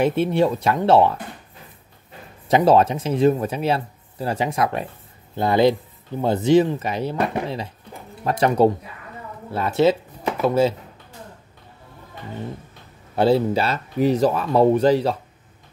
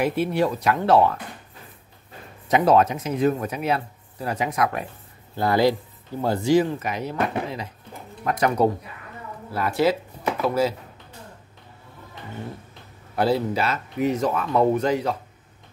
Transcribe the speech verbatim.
cái tín hiệu trắng đỏ, trắng đỏ, trắng xanh dương và trắng đen, tức là trắng sọc đấy là lên, nhưng mà riêng cái mắt đây này, mắt trong cùng là chết, không lên. Ở đây mình đã ghi rõ màu dây rồi.